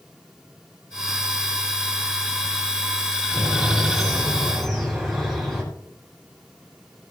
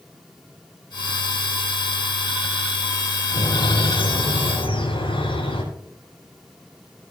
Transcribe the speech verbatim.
(no speech)